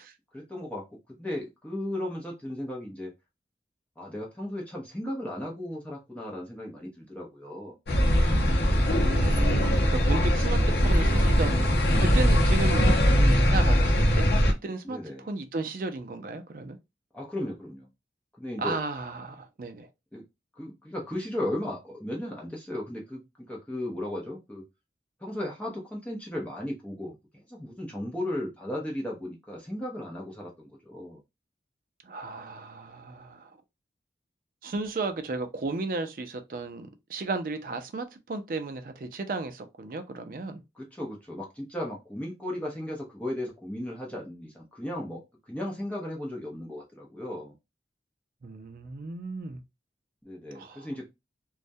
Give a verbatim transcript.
그랬던 것 같고 근데 그러면서 드는 생각이 인제 '아 내가 평소에 참 생각을 안 하고 살았구나.'라는 생각이 많이 들더라고요. 그러니까 문득 스마트폰을 쓰시던 그때는 지금 생각하셨을 때 그때는 네네. 스마트폰이 있던 시절인 건가요 그러면? 아 그럼요, 그럼요. 근데 인제 아 네네. 그 그 그러니까 그 시절이 얼마 어 몇 년 안 됐어요. 근데 그 그러니까 그 뭐라고 하죠? 그 평소에 하도 콘텐츠를 많이 보고 계속 무슨 정보를 받아들이다 보니까 생각을 안 하고 살았던 거죠. 아. 순수하게 저희가 고민할 수 있었던 시간들이 다 스마트폰 때문에 다 대체당했었군요 그러면. 그쵸, 그쵸. 막 진짜 막 고민거리가 생겨서 그거에 대해서 고민을 하지 않는 이상 그냥 뭐 그냥 생각을 해본 적이 없는 것 같더라고요. 음. 네네. 그래서 인제